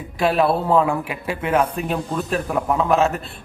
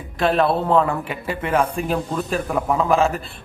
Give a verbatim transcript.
சிக்கல், அவமானம், கெட்ட பேர், அசிங்கம், கொடுத்த இடத்துல பணம் வராது,